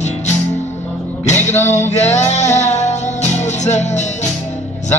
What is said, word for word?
Biegną wiatry za